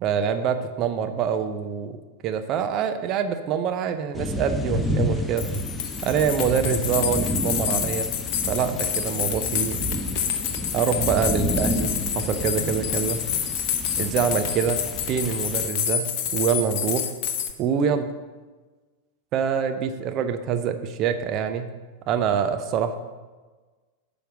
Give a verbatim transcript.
فالعيال بقى بتتنمر بقى وكده، فالعيال بتتنمر عادي يعني، ناس قدي وأفهمه كده، ألاقي المدرس بقى هو اللي بيتنمر عليا، فلا ده كده الموضوع فيه. أروح بقى للأهل، حصل كذا كذا كذا، ازاي عمل كده، فين المدرس ده، ويلا نروح ويلا. فالراجل اتهزق بالشياكة يعني. أنا الصراحة